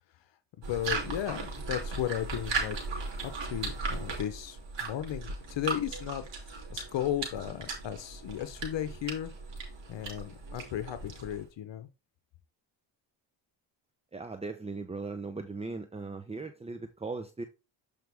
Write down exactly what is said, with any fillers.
But yeah, that's what I've been like up to uh, this morning. Today is not as cold uh, as yesterday here, and I'm pretty happy for it, you know. Yeah, definitely, brother. I know what you mean. Uh, here it's a little bit cold still.